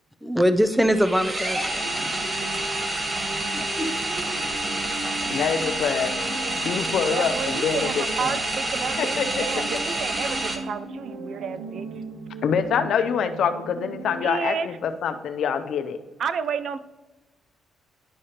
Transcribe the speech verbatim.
Well, just send us a bonus. Not even class. You put it up and then it just... You weird ass bitch. Bitch, I know you ain't talking because anytime y'all ask me for something, y'all get it. I've been waiting on...